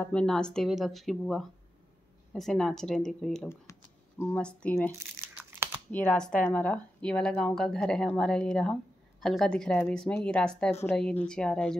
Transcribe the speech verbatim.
साथ में नाचते हुए दक्ष की बुआ ऐसे नाच रहे हैं, देखो ये लोग मस्ती में। ये रास्ता है हमारा, ये वाला गांव का घर है हमारा, ये रहा, हल्का दिख रहा है अभी इसमें। ये रास्ता है पूरा, ये नीचे आ रहा है जो